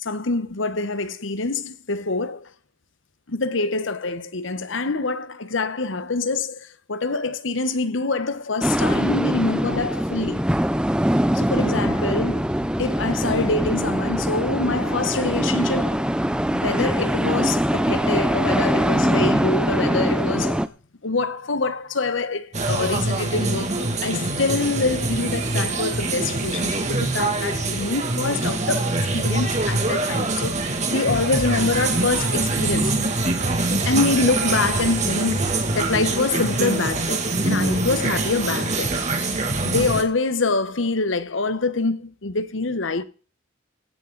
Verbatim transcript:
something what they have experienced before is the greatest of the experience. And what exactly happens is, whatever experience we do at the first time, we remember that fully. So for example, if I started dating someone, so my first relationship, whether it was hectic, whether it was very good, or whether it was what for whatsoever it uh, reason it is, I still will feel that that was the best relationship because that had me first of the experience at that time. So we always remember our first experience, and we look back and think that life was simpler back then and it was happier back then. They always uh, feel like all the thing they feel light